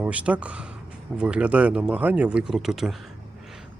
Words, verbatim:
Ось так виглядає намагання викрутити